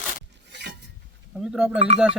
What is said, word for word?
મિત્રો આપણે લીધા છે